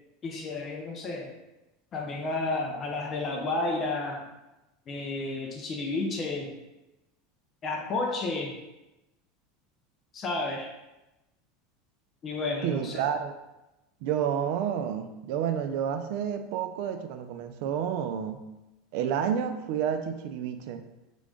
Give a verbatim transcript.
quisiera ir, no sé, también a, a las de La Guaira, eh, Chichiriviche, a Coche, ¿sabes? Y bueno, no Sí, sé. claro. Yo, yo, bueno, yo hace poco, de hecho, cuando comenzó el año, fui a Chichiriviche.